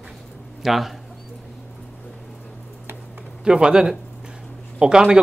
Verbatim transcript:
啊，就反正我刚刚那个。